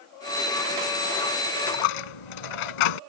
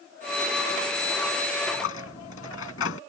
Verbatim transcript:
(no speech)